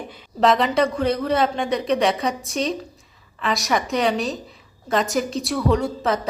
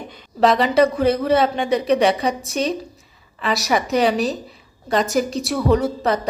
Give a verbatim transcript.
বাগানটা ঘুরে ঘুরে আপনাদেরকে দেখাচ্ছি, আর সাথে আমি গাছের কিছু হলুদ পাতা